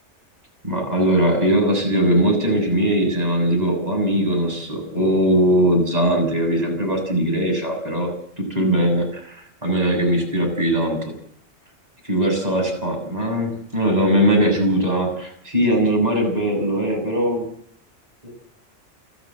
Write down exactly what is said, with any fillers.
Ma allora, io posso dire che molti amici miei se ne vanno tipo o a Mykonos o Zante, capi? Sempre parti di Grecia, però tutto il bene, a me non è che mi ispira più di tanto. Più verso la Spagna, ma non lo so, mi è mai piaciuta. Sì, andare al mare è bello, eh, però